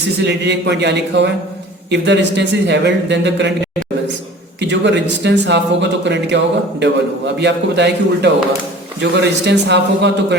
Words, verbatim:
इसी से रिलेटेड एक पॉइंट यहाँ लिखा हुआ है, if the resistance is held then the current doubles, कि जो अगर रेजिस्टेंस हाफ होगा तो करंट क्या होगा, डबल होगा। अभी आपको बताया कि उल्टा होगा, जो अगर रेजिस्टेंस हाफ होगा तो